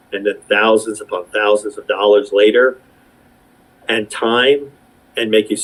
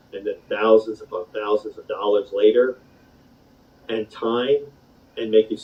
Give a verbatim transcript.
and then thousands upon thousands of dollars later, and time, and make you